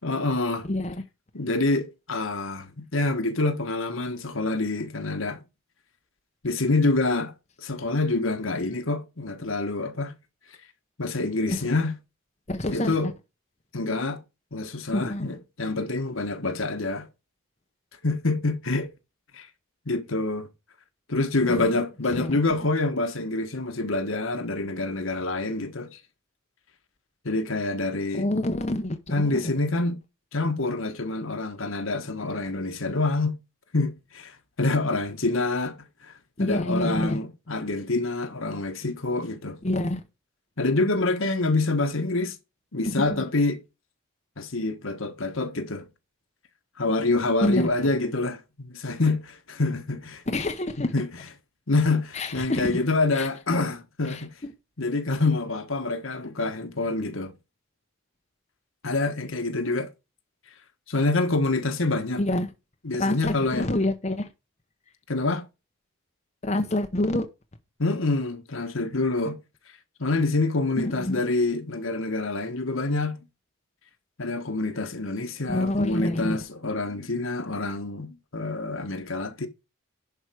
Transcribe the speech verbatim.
Heeh. Iya. Jadi, eee, ya begitulah pengalaman sekolah di Kanada. Di sini juga sekolah juga nggak ini kok, nggak terlalu apa, bahasa Nggak Inggrisnya nggak susah itu kan? enggak, nggak susah, Mm-mm. yang penting banyak baca aja. Gitu. Terus juga Iya, banyak banyak iya. juga kok yang bahasa Inggrisnya masih belajar dari negara-negara lain gitu. Jadi kayak dari Oh gitu. kan di sini kan campur, nggak cuman orang Kanada sama orang Indonesia doang. Ada orang Cina, ada Iya, iya, orang iya. Argentina, orang Meksiko gitu. Iya. Ada juga mereka yang nggak bisa bahasa Inggris, bisa Mm-mm. tapi masih pletot-pletot gitu. How are you, how are you Iya. aja gitulah misalnya. Nah, yang kayak gitu ada. Jadi kalau mau apa-apa mereka buka handphone gitu. Ada yang kayak gitu juga. Soalnya kan komunitasnya banyak. Iya. Biasanya Translate kalau yang dulu ya kayak. kenapa? Translate dulu. Mm-mm, translate dulu. Soalnya di sini komunitas Mm-mm. dari negara-negara lain juga banyak. Ada komunitas Indonesia, Oh iya, iya. komunitas orang Cina, orang eh, Amerika Latin.